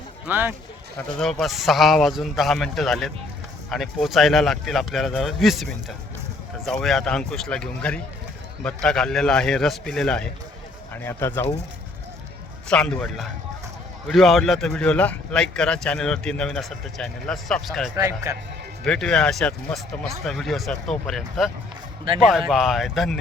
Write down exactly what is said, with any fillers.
आता जवळपास सहा वाजून दहा मिनटं झालेत आणि पोचायला लागतील आपल्याला जवळ वीस मिनटं. तर जाऊया आता अंकुशला घेऊन घरी. बत्ता घाललेला आहे, रस पिलेला आहे आणि आता जाऊ चांदवडला. व्हिडिओ आवडला तर व्हिडिओला लाईक करा, चॅनलवरती नवीन असेल तर चॅनलला सबस्क्राईब करा. भेटूया अशाच मस्त मस्त व्हिडिओचा. तोपर्यंत बाय बाय, धन्यवाद.